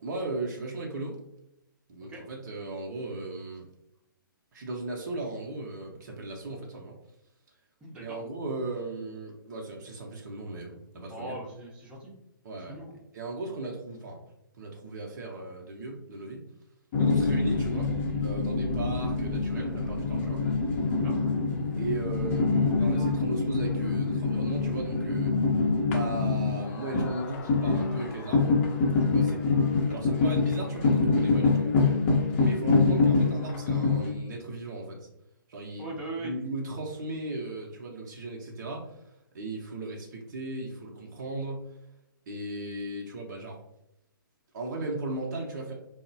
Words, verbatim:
Moi, euh, je suis vachement écolo. Donc, en Ok. fait, euh, en gros, euh, je suis dans une asso, là, en gros, euh, qui s'appelle l'asso, en fait, simplement. Et en D'accord. gros, euh, ouais, c'est c'est simpliste comme nom, mais euh, on n'a pas trop de Oh, gamme. c'est c'est gentil. C'est Ouais. mignon. Et en gros, ce qu'on a trouvé, enfin, qu'on a trouvé à faire euh, de mieux de nos vies, donc on se réunit, tu vois, euh, dans des parcs naturels, la plupart du temps, tu vois. D'accord. Et euh, bah, on essaie de prendre osmose avec euh, notre environnement, tu vois, donc euh, bah, moi et les gens qui parlent un peu avec les arbres, bah, c'est, genre, ça peut paraître bizarre, tu vois, quand on connaît pas du tout. Mais il faut comprendre qu'en fait, un arbre, c'est un être vivant, en fait. Genre, Oui, il, bah oui, il oui. nous transmet, euh, tu vois, de l'oxygène, et cetera. Et il faut le respecter, il faut le comprendre. Et tu vois, bah, genre, en vrai, même pour le mental, tu vas faire.